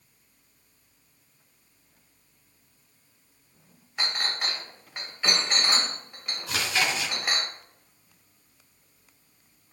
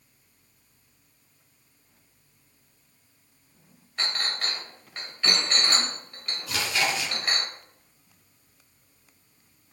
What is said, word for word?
(no speech)